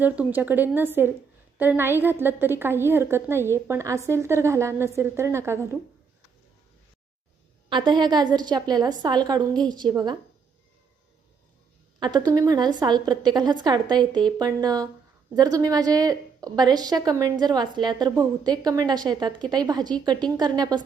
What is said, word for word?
जर तुमच्याकडे नसेल तर नाही घातलं तरी काही हरकत नाही आहे, पण असेल तर घाला, नसेल तर नका घालू। आता ह्या गाजरची आपल्याला साल काढून घ्यायची आहे बघा। आता तुम्ही म्हणाल साल प्रत्येकालाच काढता येते, पण जर तुम्ही माझे बरेचशा कमेंट जर वाचल्या तर बहुतेक कमेंट अशा येतात की ताई भाजी कटिंग करण्यापासून